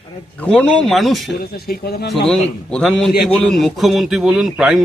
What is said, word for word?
কোনো মানুষ প্রধানমন্ত্রী বলুন, মুখ্যমন্ত্রী বলুন, প্রাইম